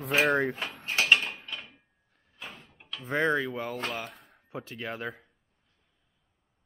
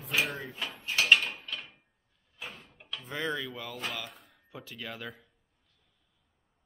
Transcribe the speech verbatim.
very, very well uh, put together.